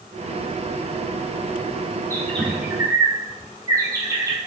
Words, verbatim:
(no speech)